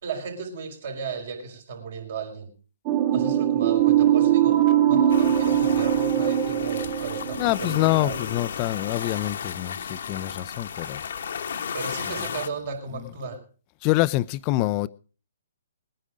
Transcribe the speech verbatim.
La gente es muy extraña el día que se está muriendo alguien. No sé si lo que me he dado cuenta. Por eso digo, no, no quiero juzgar, nadie tiene toda esta Ah, pues no, pues no, responsabilidad. tan, obviamente no, sí tienes razón, pero Pero sí te saca de onda cómo actúa. yo la sentí como